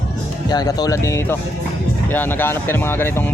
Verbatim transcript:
Yan, katulad nito. Yan, naghahanap ka ng mga ganitong